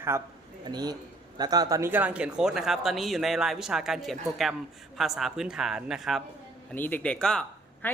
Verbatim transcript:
ครับอันนี้แล้วก็ตอนนี้กำลังเขียนโค้ดนะครับตอนนี้อยู่ในรายวิชาการเขียนโปรแกรมภาษาพื้นฐานนะครับอันนี้เด็กๆก็